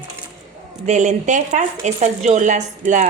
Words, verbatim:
de lentejas. Esas yo las, las